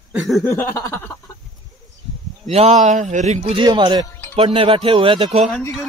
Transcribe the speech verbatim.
यहाँ रिंकू जी हमारे पढ़ने बैठे हुए हैं, देखो।